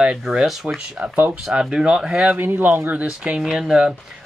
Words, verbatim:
address, which uh, folks, I do not have any longer. This came in uh,